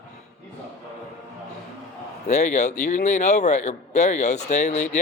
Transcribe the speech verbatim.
There you go. You can lean over at your, there you go, stay lean. Yeah.